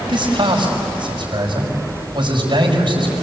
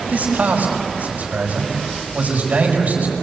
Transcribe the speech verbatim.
This task, says Fraser, was as dangerous as